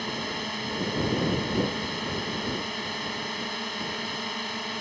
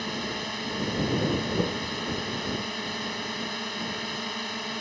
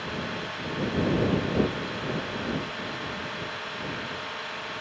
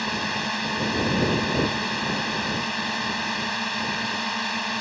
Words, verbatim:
(no speech)